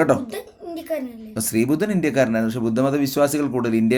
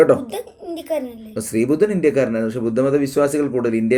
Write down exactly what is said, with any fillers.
കേട്ടോ. ശ്രീബുദ്ധൻ ഇന്ത്യക്കാരനാണ്, പക്ഷെ ബുദ്ധമത വിശ്വാസികൾ കൂടുതൽ ഇന്ത്യ